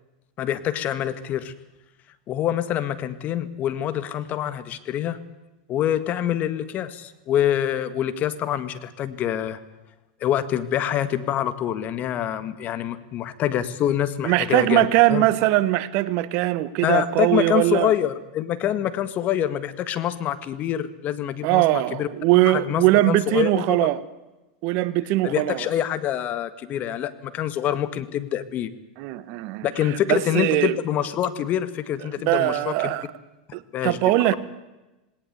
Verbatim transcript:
ما بيحتاجش عمالة كتير، وهو مثلا مكانتين، والمواد الخام طبعا هتشتريها وتعمل الأكياس، و- والأكياس طبعا مش هتحتاج آه، وقت في بيعها، هتتباع على طول، لأن هي يعني م- محتاجة السوق، الناس محتاجاها محتاج جامد، مكان فاهم؟ مثلا، محتاج مكان وكده محتاج قوي مكان ولا؟ صغير، المكان مكان صغير، ما بيحتاجش مصنع كبير لازم اجيب مصنع كبير، اه و... بحتاج مص- مكان ولمبتين صغير وخلاص. وخلاص. ولمبتين ما بيحتاجش اي وخلاص. حاجه كبيره يعني، لا مكان صغير ممكن تبدا بيه. م- م- م. لكن فكره بس ان انت تبدا بمشروع كبير، فكره ان انت ب... تبدا بمشروع كبير ما طب فيهاش دي بقول لك، خالص.